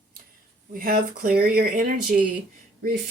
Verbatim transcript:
We have clear your energy. Refuse